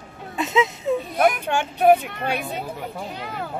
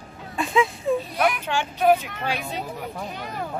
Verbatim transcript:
Don't try to touch it, crazy.